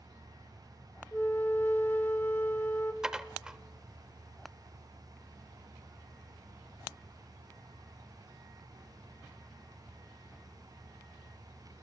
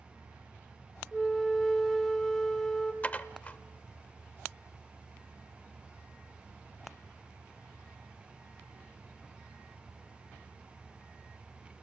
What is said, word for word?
(no speech)